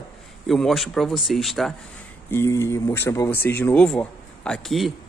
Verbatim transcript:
eu mostro para vocês, tá? E mostrando para vocês de novo, ó, aqui